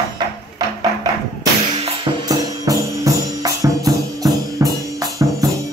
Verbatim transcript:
(no speech)